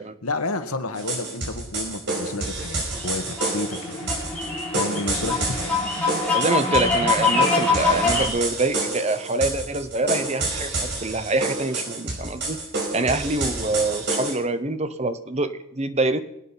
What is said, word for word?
لا بعيد عن تصلح حاجه، برضه انت ابوك وامك مسؤوليه اخواتك بيتك، فاهم المسؤوليه. زي ما قلت لك انا الناس اللي انا بضايق حواليا دايره صغيره، هي دي اهم حاجه في حياتي كلها، اي حاجه تانيه مش مهمه، فاهم قصدي؟ يعني اهلي و- وصحابي القريبين دول خلاص، دول دي دايره